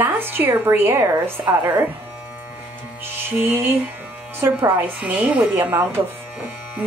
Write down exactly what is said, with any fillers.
Last year, Brière's udder, she surprised me with the amount of